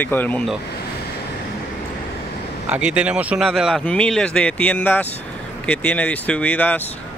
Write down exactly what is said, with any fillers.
del mundo. Aquí tenemos una de las miles de tiendas que tiene distribuidas